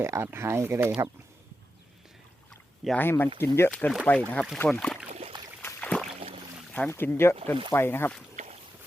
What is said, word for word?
อาจหายก็ได้ครับอย่าให้มันกินเยอะเกินไปนะครับทุกคนถ้ามันกินเยอะเกินไปนะครับ